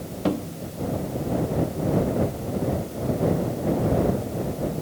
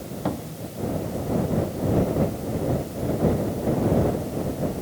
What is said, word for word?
(no speech)